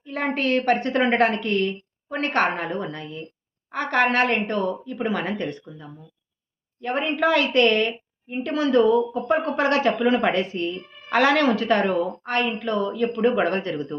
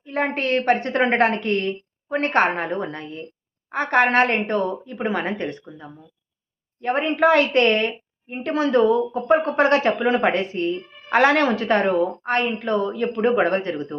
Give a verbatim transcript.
ఇలాంటి పరిస్థితులు ఉండటానికి కొన్ని కారణాలు ఉన్నాయి. ఆ కారణాలేంటో ఇప్పుడు మనం తెలుసుకుందాము. ఎవరింట్లో అయితే ఇంటి ముందు కుప్పలు కుప్పలుగా చెప్పులను పడేసి అలానే ఉంచుతారో ఆ ఇంట్లో ఎప్పుడూ గొడవలు జరుగుతూ